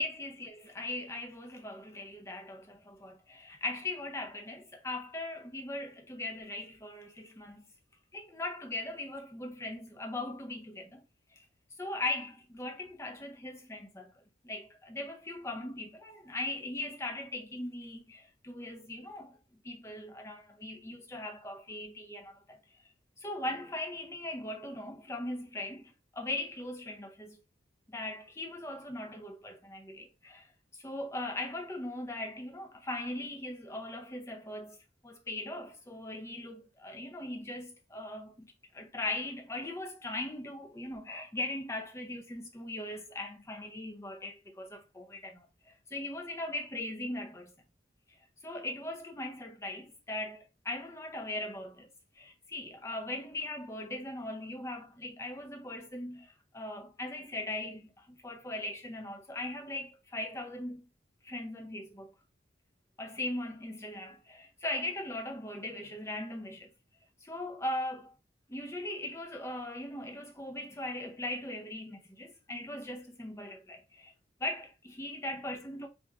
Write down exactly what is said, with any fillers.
Yes, yes, yes. I, I was about to tell you that also. I forgot. Actually, what happened is after we were together, right, for six months, like not together, we were good friends, about to be together. So I got in touch with his friend circle. Like there were few common people, and I he has started taking me to his, you know, people around. We used to have coffee, tea, and all of that. So one fine evening, I got to know from his friend, a very close friend of his, that he was also not a good person, I believe. So uh, I got to know that, you know, finally his all of his efforts was paid off. So he looked, uh, you know, he just uh, t- tried, or he was trying to, you know, get in touch with you since two years, and finally he got it because of COVID and all. So he was in a way praising that person. So it was to my surprise that I was not aware about this. See, uh, when we have birthdays and all, you have like I was a person. Uh, as I said, I fought for election and also I have like five thousand friends on Facebook or same on Instagram. So I get a lot of birthday wishes, random wishes. So uh, usually it was uh, you know it was COVID, so I replied to every messages and it was just a simple reply. But he that person took